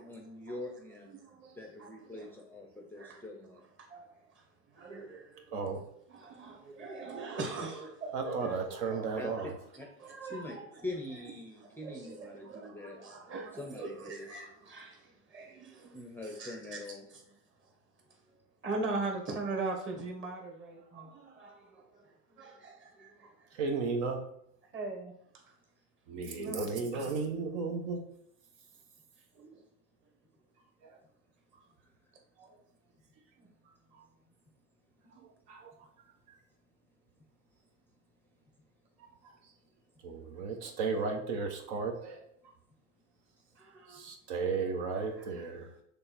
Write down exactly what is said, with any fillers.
on your end that the replays are off, but they're still on. Oh. I thought I turned that off. It seems like Kenny, Kenny knew how to do that. Somebody did. Knew how to turn that off. I know how to turn it off if you moderate. Hey, Nina. Hey. Nina, Nina, Nina. All right, stay right there, Scarp. Stay right there.